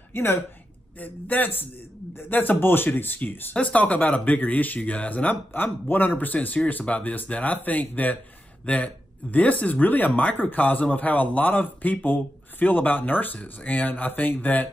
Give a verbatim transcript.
You know, that's that's a bullshit excuse. Let's talk about a bigger issue, guys. And I'm I'm one hundred percent serious about this, that I think that that this is really a microcosm of how a lot of people feel about nurses. And I think that